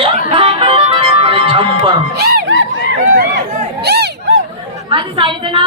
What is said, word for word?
jumper माझी साडीचं नाव